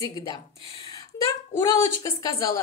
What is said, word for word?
всегда. Да, Уралочка сказала: